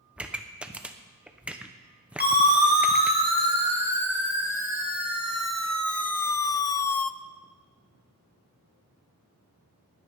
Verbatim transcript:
(no speech)